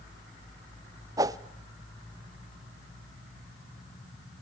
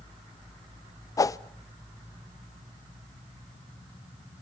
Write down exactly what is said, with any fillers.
(no speech)